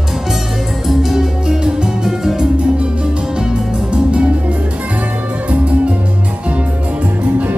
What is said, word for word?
(no speech)